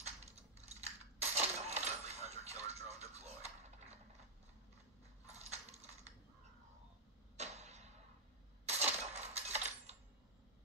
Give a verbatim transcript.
Deadly Hunter killer drone deployed.